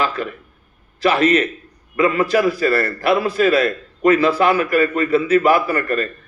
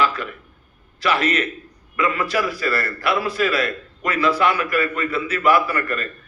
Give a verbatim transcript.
ना करे, चाहिए ब्रह्मचर्य से रहें, धर्म से रहें, कोई नशा न करें, कोई गंदी बात न करें,